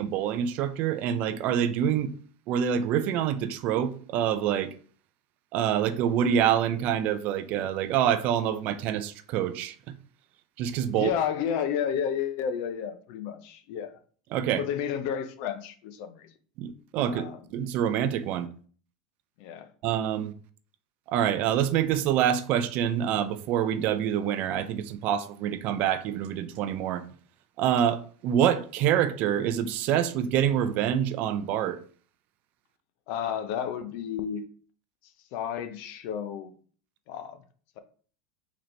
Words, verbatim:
a bowling instructor, and like, are they doing? Were they like riffing on like the trope of like, uh, like the Woody Allen kind of like, uh, like oh, I fell in love with my tennis coach, just because bowling. Yeah, yeah, yeah, yeah, yeah, yeah, yeah, pretty much, yeah. Okay. But they made him very French for some reason. Oh, good. Uh, it's a romantic one. Yeah. Um. All right, uh, let's make this the last question uh, before we W the winner. I think it's impossible for me to come back even if we did twenty more. Uh, what character is obsessed with getting revenge on Bart? Uh, that would be Sideshow Bob.